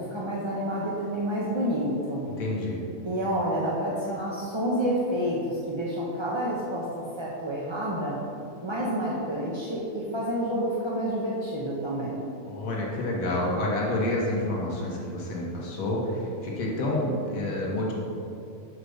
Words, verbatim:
Fica mais animado e também mais bonito. E olha, dá para adicionar sons e efeitos que deixam cada resposta certa ou errada mais marcante e fazem o jogo ficar mais divertido também. Olha, que legal. Olha, adorei as informações que você me passou. Fiquei tão, eh, moti